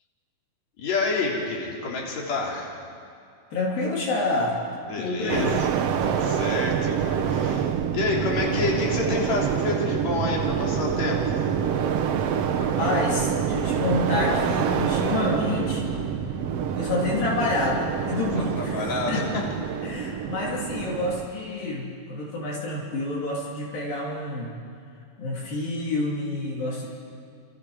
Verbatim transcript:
E aí, meu querido, como é que você tá? Tranquilo, Xará? Beleza? Tudo certo? E aí, como é que, o que que você tem faz- feito de bom aí pra passar o tempo? Mas, deixa eu te contar que ultimamente eu só tenho trabalhado e Só dormido. trabalhado? Mas assim, eu gosto de, quando eu tô mais tranquilo, eu gosto de pegar um, um filme, gosto.